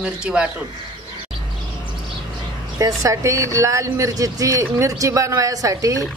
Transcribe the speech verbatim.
मिरची वाटून त्यासाठी लाल मिरचीची मिरची बनवायसाठी